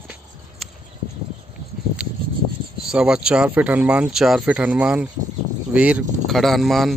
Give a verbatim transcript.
सवा चार फीट हनुमान, चार फीट हनुमान, वीर खड़ा हनुमान,